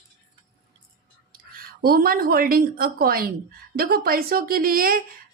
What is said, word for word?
woman holding a coin, देखो पैसों के लिए